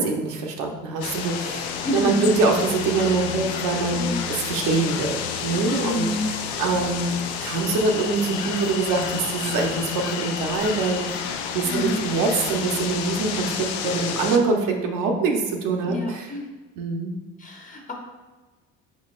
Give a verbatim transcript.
eben nicht verstanden hast. Und man bringt ja auch diese Dinge nur hoch, weil man es verstehen will. Und, ähm, kamst du da irgendwie zu tun, wo du gesagt hast, das ist eigentlich vollkommen egal, weil wir sind nicht jetzt und wir sind in diesem Konflikt, der mit einem anderen Konflikt überhaupt nichts zu tun hat. Ja. Mhm.